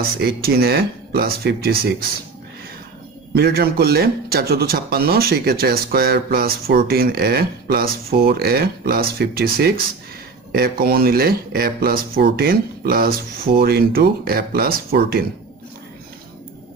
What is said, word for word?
Plus eighteen এ plus fifty six middle term করলে চার চোদ্দ ছাপ্পান্ন, সেই ক্ষেত্রে square plus fourteen A plus four A plus fifty six, a common নিলে এ plus fourteen plus four into এ plus fourteen.